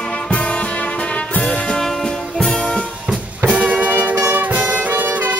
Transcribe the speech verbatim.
(no speech)